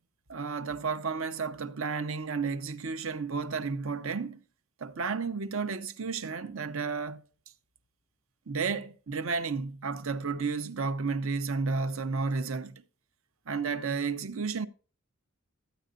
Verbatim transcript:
Uh, the performance of the planning and execution both are important. The planning without execution, that uh, day remaining of the produced documentaries and also no result, and that uh, execution